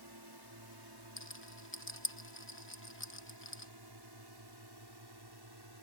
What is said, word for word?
(no speech)